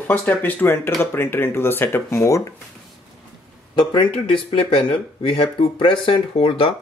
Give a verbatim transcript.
First step is to enter the printer into the setup mode. The printer display panel, we have to press and hold the